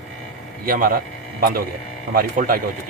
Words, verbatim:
ये हमारा बंद हो गया, हमारी फुल टाइट हो चुकी है।